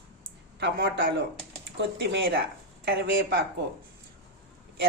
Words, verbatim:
టమోటాలు, కొత్తిమీర, కరివేపాకు,